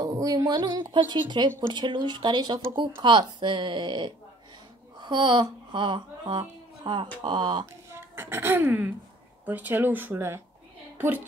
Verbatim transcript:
Ui, mănânc pe trepuri celuși care și-au făcut case. Ha, ha, ha, ha, ha. Purcelușule, purcelușule.